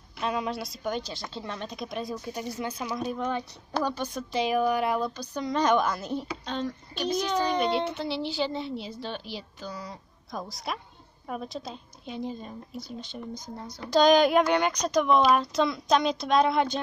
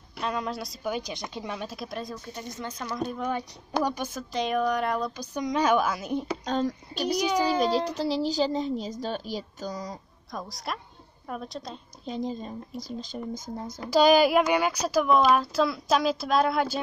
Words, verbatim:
Áno, možno si poviete, že keď máme také prezývky, tak sme sa mohli volať Loposo Taylor a Loposo Melanie. Um, keby yeah. si chceli vedieť, toto není žiadne hniezdo, je to houska? Alebo čo to je? Ja neviem, musím ešte vymyslieť názov. To je, ja viem, jak sa to volá. Tom, tam je tvárohač